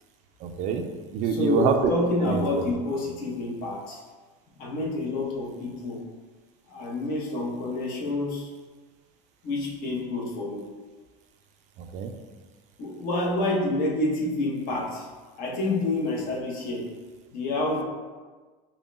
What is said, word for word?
Okay. You you will have So, to talking explain about the more. positive impact, I met a lot of people. I made some connections which paid both for me. Okay. Why, why the negative impact? I think during my service here, the house